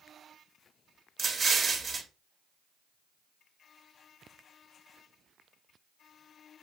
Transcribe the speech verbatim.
(no speech)